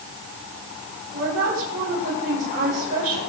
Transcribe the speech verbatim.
Well, that's one of the things I especially